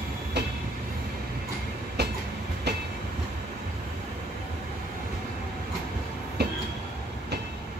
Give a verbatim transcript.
(no speech)